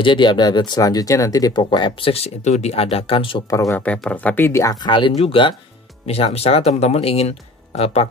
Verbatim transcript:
aja di update selanjutnya nanti di Poco F enam itu diadakan super wallpaper, tapi diakalin juga. Misal misalkan teman-teman ingin uh, pakai